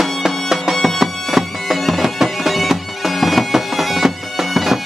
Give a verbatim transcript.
(no speech)